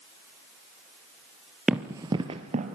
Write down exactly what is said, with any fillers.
(no speech)